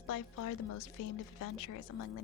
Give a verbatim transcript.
By far the most famed of adventurers among the